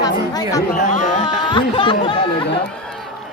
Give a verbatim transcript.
ให้กลับ